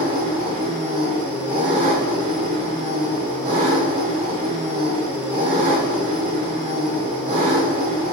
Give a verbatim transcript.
(no speech)